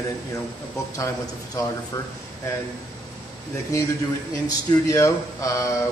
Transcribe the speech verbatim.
you know, book time with the photographer, and they can either do it in studio. Uh,